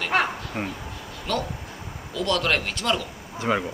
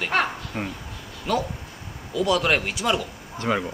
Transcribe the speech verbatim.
のオーバードライブいちまるご。いちまるご。